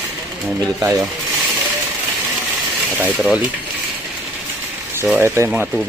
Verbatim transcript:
Namili tayo. At tayo trolley. So ito yung mga tubig